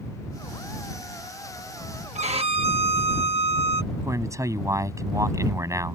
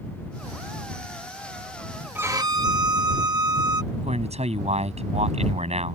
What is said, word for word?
According to Tell You Why, I can walk anywhere now.